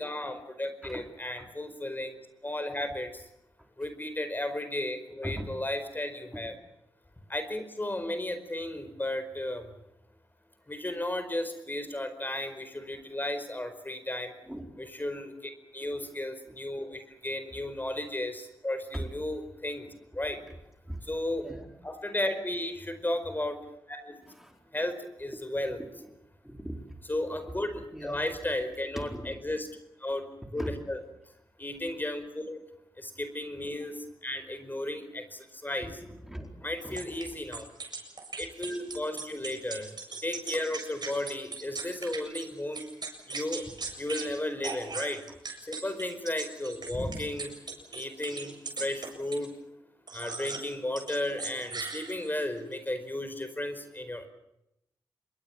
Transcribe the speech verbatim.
Calm, productive, and fulfilling small habits repeated every day create the lifestyle you have. I think so many a thing, but uh, we should not just waste our time. We should utilize our free time. We should gain new skills, new. We should gain new knowledges, pursue new things, right? So after that, we should talk about health. Health is wealth. So, a good Yeah. lifestyle cannot exist without good health. Eating junk food, skipping meals, and ignoring exercise might feel easy now. It will cost you later. Take care of your body. Is this the only home you you will never live in, right? Simple things like uh, walking, eating fresh fruit, uh, drinking water, and sleeping well make a huge difference in your